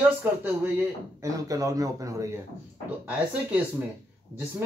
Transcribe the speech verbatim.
करते हुए ये एनुअल कैनाल में ओपन हो रही है। तो ऐसे केस में जिसमें